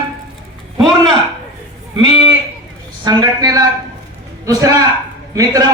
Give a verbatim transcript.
पूर्ण मी संघटनेला दुसरा मित्र